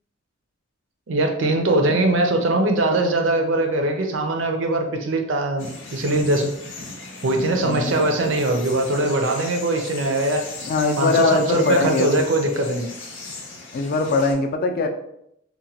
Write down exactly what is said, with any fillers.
यार तीन तो हो जाएंगे, मैं सोच रहा हूँ कि ज्यादा से ज्यादा एक बार करें कि सामान्य अब की बार पिछली ता- पिछली जैसे हुई थी ना समस्या, वैसे नहीं हो अब की बार, थोड़े बढ़ा देंगे, कोई इश्यू नहीं आएगा यार। हाँ इस बार पाँच सौ यार सात सौ अच्छे रुपये खर्च पढ़ाएंगे हो जाए, कोई दिक्कत नहीं। इस बार पढ़ाएंगे, पता क्या